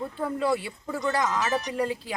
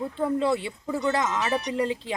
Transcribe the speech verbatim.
ప్రభుత్వంలో ఎప్పుడు కూడా ఆడపిల్లలకి